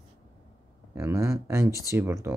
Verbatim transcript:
Yəni ən kiçiyi burada olur.